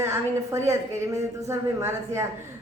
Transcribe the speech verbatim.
આવીને ફરિયાદ કરી. મેં કીધું સર ભાઈ મારાથી આ